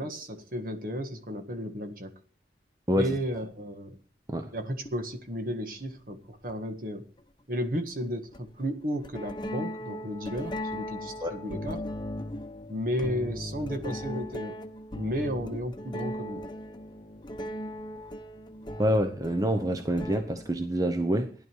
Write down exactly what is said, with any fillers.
ça te fait vingt et un, c'est ce qu'on appelle le blackjack. Ouais, c'est Et, euh, ouais. et après, tu peux aussi cumuler les chiffres pour faire vingt et un. Et le but, c'est d'être plus haut que la banque, donc le dealer, celui qui distribue les cartes, mais sans dépasser vingt et un, mais en ayant plus grand que lui. Ouais, ouais. Euh, non, en vrai, je connais bien parce que j'ai déjà joué.